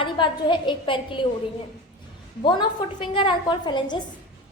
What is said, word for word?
सारी बात जो है एक पैर के लिए हो रही है। Bone of foot finger are called phalanges.